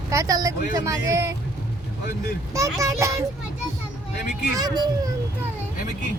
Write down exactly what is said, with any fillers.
काय चाललंय तुमच्या मागे?